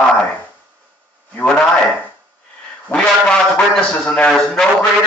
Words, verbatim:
I. You and I. We are God's witnesses, and there is no greater